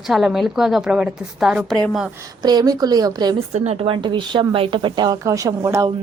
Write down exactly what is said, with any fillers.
చాలా మెలకువగా ప్రవర్తిస్తారు. ప్రేమ ప్రేమికులు ప్రేమిస్తున్నటువంటి విషయం బయట పెట్టే అవకాశం కూడా ఉంది.